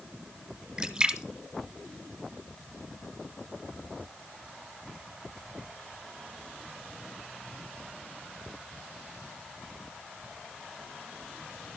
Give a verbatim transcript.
(no speech)